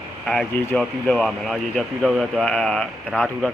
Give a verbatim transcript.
အဲရေကျော်ပြုတ်လောက်ရမယ်နော်ရေကျော်ပြုတ်လောက်ရတော့အဲတရားထူတော့